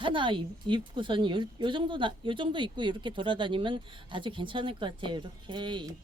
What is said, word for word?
하나 입고선 요, 요 정도 나, 요 정도 입고 이렇게 돌아다니면 아주 괜찮을 것 같아요. 이렇게